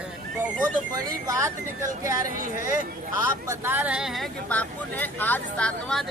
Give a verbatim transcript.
बहुत बड़ी बात निकल के आ रही है। आप बता रहे हैं कि बापू ने आज सातवां